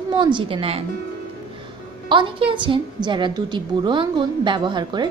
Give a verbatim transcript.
মন জিতে নেন। অনেকে আছেন যারা দুটি বুড়ো আঙ্গুল ব্যবহার করে